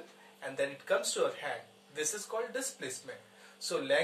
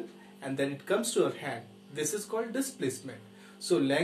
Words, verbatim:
and then it comes to our hand. This is called displacement. So length